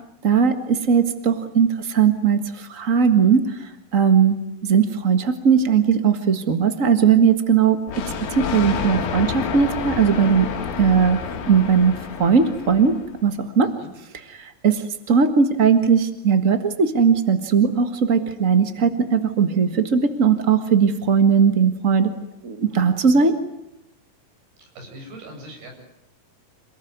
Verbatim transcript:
Da ist ja jetzt doch interessant, mal zu fragen, ähm, sind Freundschaften nicht eigentlich auch für so was da? Also, wenn wir jetzt genau explizit bei dem Thema Freundschaften jetzt bleiben, also bei dem äh, hm, bei 'nem Freund, Freundin, was auch immer. Ist es dort nicht eigentlich ja, gehört das nicht eigentlich dazu, auch so bei Kleinigkeiten einfach um Hilfe zu bitten und auch für die Freundin, den Freund da zu sein? Also, ich würde an sich eher